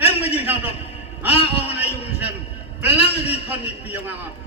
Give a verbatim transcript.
em mới nhìn sao được à ông này dùng xem phải lắng đi con nhịp bìa mà